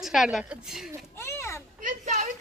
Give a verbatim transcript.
Çıkar bak.